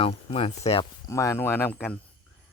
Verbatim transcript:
เอามาแสบมานัวนำกัน